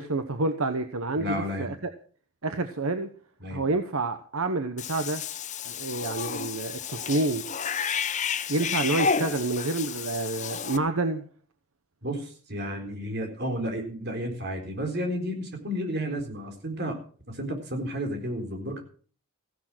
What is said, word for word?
معلش أنا طوّلت عليك، أنا عندي لا بس ولا يهمك. آخر آخر سؤال، هو أيوه. ينفع أعمل البتاع ده يعني ال التصميم ينفع إن هو يشتغل من غير م معدن؟ بُص، يعني هي آه، لأ ي لأ ينفع عادي، بس يعني دي مش هيكون لي ليها لازمة، أصل أنت أصل أنت بتستخدم حاجة زي كده وتضرك.